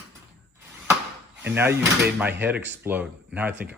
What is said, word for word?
And now you've made my head explode. Now I think,